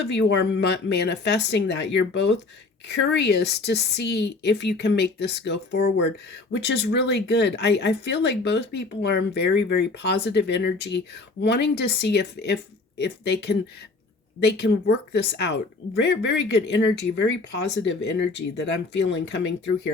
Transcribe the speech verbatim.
of you are ma- manifesting that. You're both curious to see if you can make this go forward, which is really good. I, I feel like both people are in very, very positive energy, wanting to see if if if they can they can work this out. Very, very good energy, very positive energy that I'm feeling coming through here.